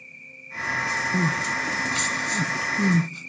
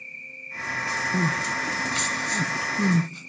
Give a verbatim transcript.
Mm. Mm.